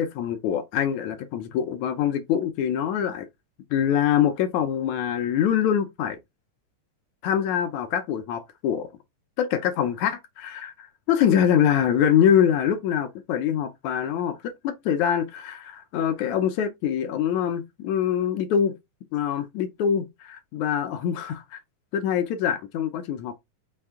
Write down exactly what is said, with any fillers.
Cái phòng của anh lại là cái phòng dịch vụ, và phòng dịch vụ thì nó lại là một cái phòng mà luôn luôn phải tham gia vào các buổi họp của tất cả các phòng khác. Nó thành ra rằng là gần như là lúc nào cũng phải đi họp, và nó họp rất mất thời gian. Ờ, cái ông sếp thì ông um, đi tu uh, đi tu và ông rất hay thuyết giảng trong quá trình họp.